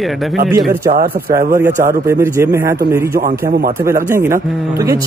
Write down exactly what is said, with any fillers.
अभी अगर चार सब्सक्राइबर या चार रुपए मेरी जेब में हैं तो मेरी जो आंखें हैं वो माथे पे लग जाएंगी ना, तो ये